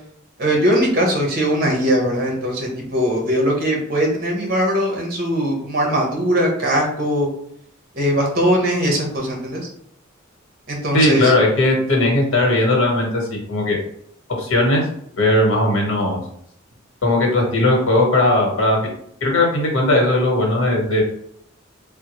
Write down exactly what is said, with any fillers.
Eh, yo en mi caso hice una guía, ¿verdad? Entonces, tipo, veo lo que puede tener mi bárbaro en su como armadura, casco, eh, bastones y esas cosas, ¿entendés? Sí, claro, Entonces, es que tenés que estar viendo realmente así, como que opciones, ver más o menos como que tu estilo de juego para, para... Creo que a fin de cuentas eso es lo bueno de, de